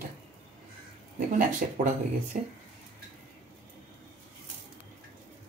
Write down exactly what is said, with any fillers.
দেখুন এক সাইড পোড়া হয়ে গেছে।